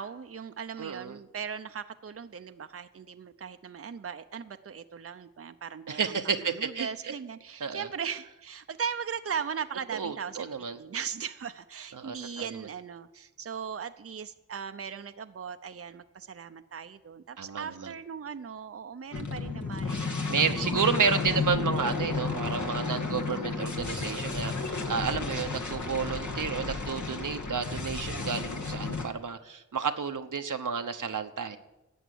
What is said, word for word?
Yung alam mo Mm. yun, pero nakakatulong din 'di ba kahit hindi mo kahit naman, "Ano ba ano ba 'to, eto lang." Pa parang dalawang cup ng noodles ganyan. Oo. Siyempre 'wag tayong magreklamo napakadaming Totoo, tao totoo sa naman. Pilipinas 'di ba? Oo, Hindi totoo yan naman. ano, so at least, ah, merong nag-abot, ayan magpasalamat tayo dun. Tapos Tama after naman. nung ano, oo meron pa rin naman isang Mer siguro meron din naman mga ano, eh, 'no, parang mga non-government organization na, ah, alam mo yun nagvo-volunteer o nagdo-donate, ah, donation galing kung saan para ma makatulong din sa mga nasalanta, eh.